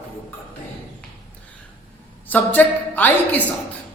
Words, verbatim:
प्रयोग करते हैं। सब्जेक्ट आई के साथ